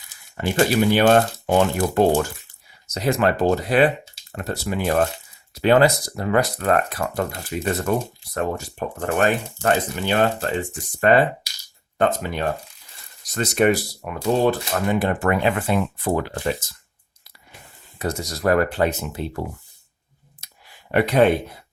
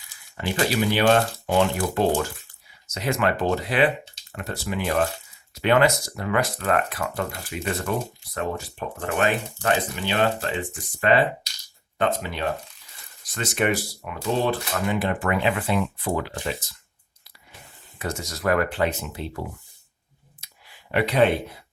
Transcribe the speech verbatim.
and you put your manure on your board. So here's my board here, and I put some manure. To be honest, the rest of that can't, doesn't have to be visible, so we'll just plop that away. That isn't manure, that is despair. That's manure. So this goes on the board. I'm then going to bring everything forward a bit, because this is where we're placing people. Okay,